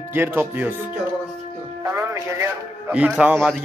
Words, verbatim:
Geri topluyoruz. Tamam mı? Geliyorum. İyi tamam hadi.